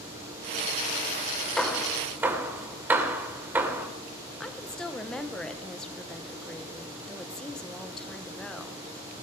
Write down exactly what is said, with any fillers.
I can still remember it, answered Rebecca gravely, though it seems a long time ago.